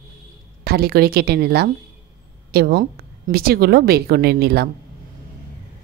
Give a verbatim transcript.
ফালি করে কেটে নিলাম এবং বিচিগুলো বের করে নিলাম।